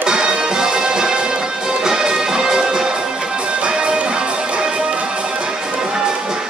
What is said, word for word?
(no speech)